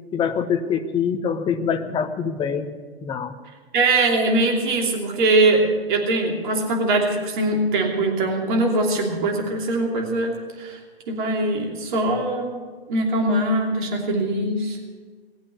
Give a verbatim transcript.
que vai acontecer aqui, então eu sei que vai ficar tudo bem no final. É, é meio que isso, porque eu tenho, com essa faculdade eu fico sem tempo, então quando eu vou assistir alguma coisa, eu quero que seja uma coisa que vai só me acalmar, deixar feliz.